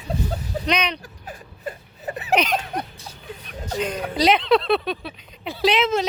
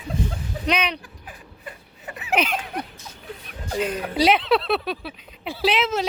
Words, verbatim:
নেন লেবু লেবু